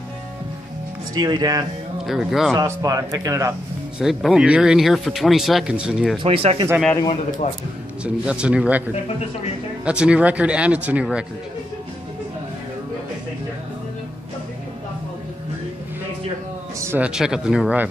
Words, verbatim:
Steely Dan. There we go. Soft spot. I'm picking it up. See, boom, you're in here for twenty seconds and you... twenty seconds, I'm adding one to the collection. It's a, that's a new record. Can I put this over here? That's a new record and it's a new record. Okay, thank you. Thanks, dear. Let's uh, check out the new arrival.